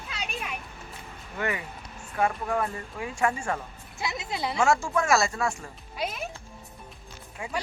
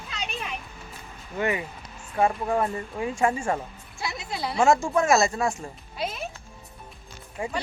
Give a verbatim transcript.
होय स्कार्फ का बांधले छान दिसाला छान दिसाला मला तू पण घालायचं नसलं